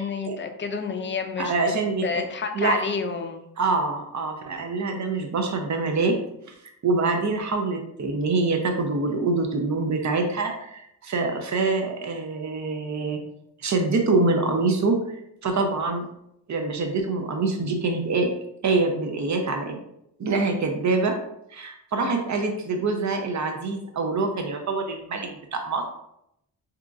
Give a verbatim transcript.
إن يتأكدوا إن هي مش علشان يت بتضحك لأ، عليهم. آه، آه، فقال لها: "ده مش بشر ده ملاك." وبعدين حاولت إن هي تاخده لأوضة النوم بتاعتها، ف ف آآ شدّته من قميصه، فطبعًا لمّا شدّته من قميصه دي كانت آ آية من الآيات على إنها كدّابة، فراحت قالت لجوزها العزيز أو اللي هو كان يعتبر الملك بتاع مصر